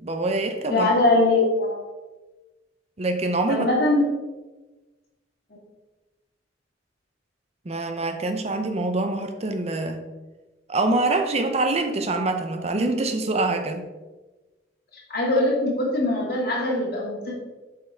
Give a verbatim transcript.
بابايا يركب دي عادة ويجيب. رايقة. لكن عمري ما عامة ما ما كانش عندي موضوع مهارة ال او ما اعرفش، ما اتعلمتش عامة، ما اتعلمتش اسوق عجل. عايزة اقول لك من كتر ما موضوع العجل بقى منتشر